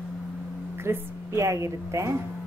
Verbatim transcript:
ಕ್ರಿಸ್ಪಿಯಾಗಿರುತ್ತೆ.